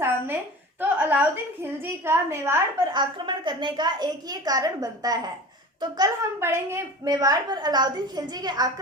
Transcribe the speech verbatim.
सामने, तो अलाउद्दीन खिलजी का मेवाड़ पर आक्रमण करने का एक ये कारण बनता है। तो कल हम पढ़ेंगे मेवाड़ पर अलाउद्दीन खिलजी के आक्रमण